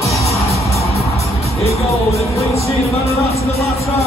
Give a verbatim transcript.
Here you go, the clean sheet, runner up to the last round.